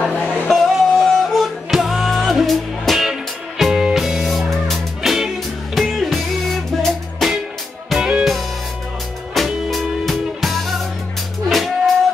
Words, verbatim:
Oh, darling, believe me, I'll never